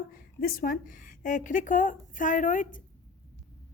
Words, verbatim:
this one uh, cricothyroid